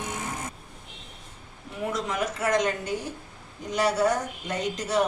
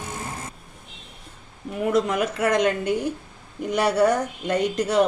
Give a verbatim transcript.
మూడు మొలకడలండి ఇలాగా లైట్గా